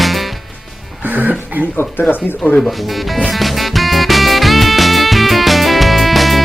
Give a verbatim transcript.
I od teraz nic o rybach nie mówię.